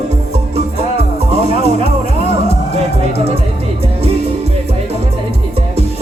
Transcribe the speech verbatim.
เอาเดาเดาเดาเบรกไปจะไม่ไหนสีแดง